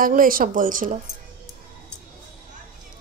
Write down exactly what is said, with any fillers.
লাগলো এসব বলছিল।